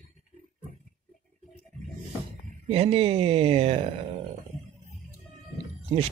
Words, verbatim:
يعني